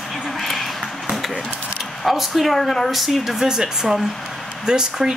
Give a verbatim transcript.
Okay. I was cleaning and I received a visit from this creature.